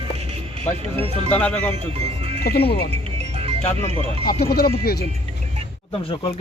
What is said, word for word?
Vice president Sultana Begum Chowdhury. কত নম্বর word? চার নম্বর word. আপনি কতটা ভোট পেয়েছেন? সকলকে